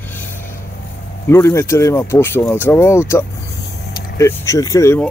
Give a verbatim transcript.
lo rimetteremo a posto un'altra volta e cercheremo